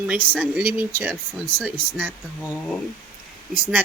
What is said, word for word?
My son living chair Alfonso is not home. Is not